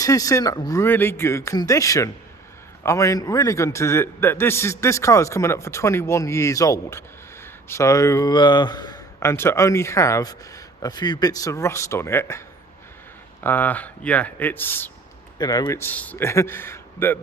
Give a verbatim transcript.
it's in really good condition. I mean, really good. To this is this car is coming up for twenty-one years old. So, uh, and to only have a few bits of rust on it, uh, yeah, it's, you know, it's. the,